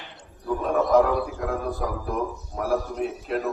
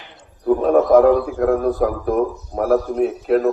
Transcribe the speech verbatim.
तुम्हाला बारामतीकरांना सांगतो, मला तुम्ही एक्क्याण्णव